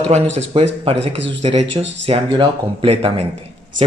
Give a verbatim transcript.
Cuatro años después, parece que sus derechos se han violado completamente.